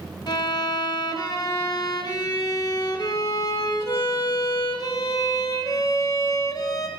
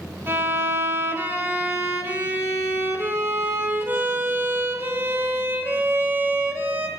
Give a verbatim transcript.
(no speech)